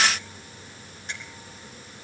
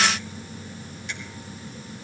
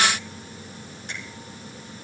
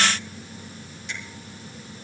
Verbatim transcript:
(no speech)